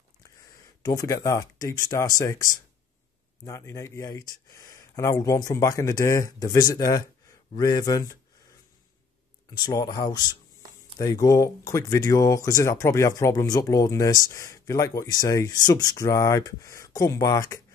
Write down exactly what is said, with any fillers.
Don't forget that Deep Star six, nineteen eighty-eight. An old one from back in the day. The Visitor, Raven and Slaughterhouse. There you go. Quick video, because I probably have problems uploading this. If you like what you see, subscribe, come back.